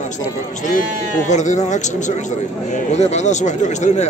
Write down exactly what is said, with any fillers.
أربعة وعشرين وفرضنا عكس خمسة وعشرين وذي بعضها واحد وعشرين.